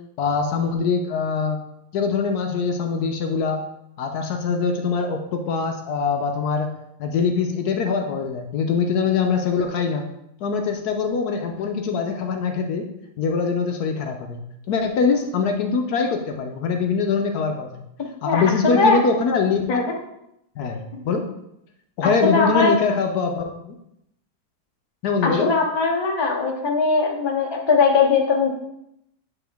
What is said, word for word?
বা সামুদ্রিক আহ যে কোনো ধরনের মাছ রয়েছে সামুদ্রিক সেগুলা, আর তার সাথে সাথে হচ্ছে তোমার অক্টোপাস বা তোমার জেলিফিশ এই টাইপের খাবার পাওয়া যায়। কিন্তু তুমি তো জানো যে আমরা সেগুলো খাই না। তো আমরা চেষ্টা করবো মানে এমন কিছু বাজে খাবার না খেতে যেগুলোর জন্য ওদের শরীর খারাপ হবে। তবে একটা জিনিস আমরা কিন্তু ট্রাই করতে পারি, ওখানে বিভিন্ন ধরনের খাবার পাওয়া যায়। আর হ্যাঁ বিশেষ করে আসলে কি বলতো ওখানে লিকার। হ্যাঁ হ্যাঁ বলো। ওখানে আসলে বিভিন্ন ধরনের আমার লিকার খাওয়া। হ্যাঁ বন্ধু বলো। আসলে আপনারা না ওইখানে মানে একটা জায়গায় যেহেতু আমি